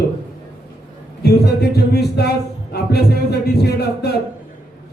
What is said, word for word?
दिवसाचे चोवीस तास आपल्या सेवेसाठी शेड असतात.